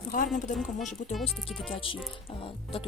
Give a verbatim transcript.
Гарним подарунком може бути ось такі дитячі татуїровки.